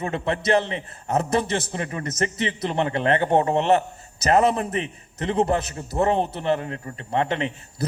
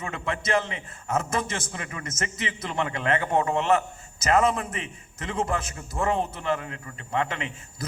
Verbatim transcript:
పద్యాల్ని అర్థం చేసుకునేటువంటి శక్తియుక్తులు మనకు లేకపోవడం వల్ల చాలామంది తెలుగు భాషకు దూరం అవుతున్నారనేటువంటి మాటని